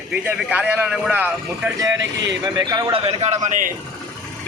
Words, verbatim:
BJP కార్యాలయాన్ని కూడా ముట్టడి చేయడానికి మేము ఎక్కడ కూడా వెనకాడమని